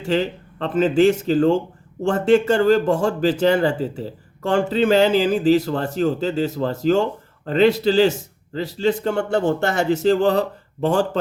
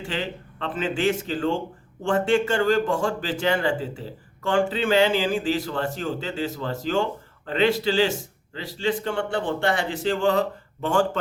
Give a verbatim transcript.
थे अपने देश के लोग, वह देखकर वे बहुत बेचैन रहते थे। कंट्रीमैन यानी देशवासी होते, देशवासियों। रेस्टलेस, रेस्टलेस का मतलब होता है जिसे वह बहुत